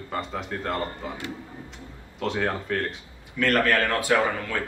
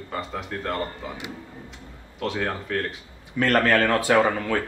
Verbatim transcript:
Päästään sitten itse aloittaa. Niin tosi hienot fiilikset. Millä mielin olet seurannut muita